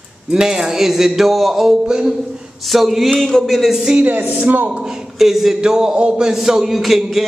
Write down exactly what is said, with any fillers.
Now, is the door open? So you ain't gonna be able to see that smoke. Is the door open so you can get